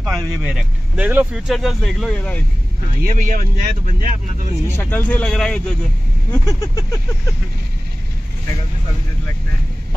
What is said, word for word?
ये डायरेक्ट देख लो, फ्यूचर जज देख लो, ये रहा। हाँ, ये भैया बन जाए तो बन जाए अपना, तो इसकी शक्ल से लग रहा है जज। शक्ल से सभी जज लगते हैं।